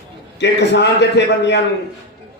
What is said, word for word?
ਕਿ ਕਿਸਾਨ ਜਥੇਬੰਦੀਆਂ ਨੂੰ